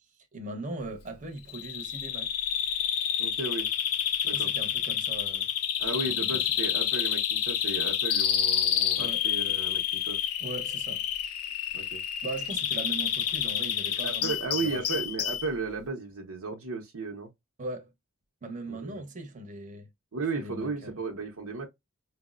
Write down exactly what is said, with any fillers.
Et maintenant, euh, Apple, ils produisent aussi des Mac. Ok, oui. D'accord. C'était un peu comme ça. Euh... Ah oui, de base, c'était Apple et Macintosh, et Apple ont, ont racheté ouais. euh, Macintosh. Ouais, c'est ça. Ok. Bah, je pense que c'était la même entreprise, en vrai, ils n'avaient pas... Apple, ah oui, Apple, mais Apple, à la base, ils faisaient des ordi aussi, euh, non? Ouais. Bah, même maintenant, tu sais, ils font des... Oui, oui, ils font, des oui, c'est pour... bah, ils font des Mac.